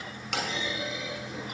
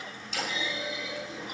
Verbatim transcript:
(no speech)